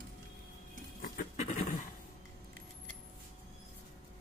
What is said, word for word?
(no speech)